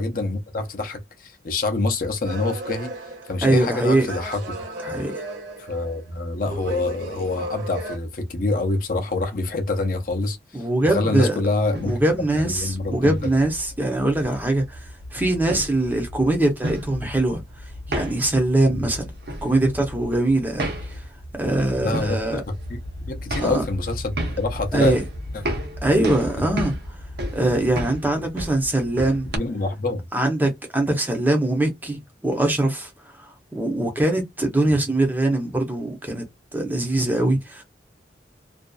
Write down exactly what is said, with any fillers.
جدا ان انت تعرف تضحك الشعب المصري اصلا، لان هو فكاهي، فمش اي ايوه، حاجه تعرف حقيقي تضحكه. حقيقي. فلا هو هو ابدع في في الكبير قوي بصراحه، وراح بيه في حته تانية خالص، وخلى وجاب الناس كلها وجاب ناس ينبهروا وجاب بيه. ناس يعني اقول لك على حاجه. في ناس ال- الكوميديا بتاعتهم حلوه. يعني سلام مثلا الكوميديا بتاعته جميله قوي. لا لا آه في حاجات كتير قوي في آه المسلسل بصراحه طلعت أي ايوه اه, آه يعني انت عندك مثلا سلام. منهم لوحدهم. عندك عندك سلام ومكي واشرف. و- وكانت دنيا سمير غانم برضو كانت لذيذه قوي.